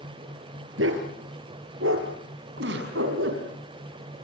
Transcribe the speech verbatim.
(no speech)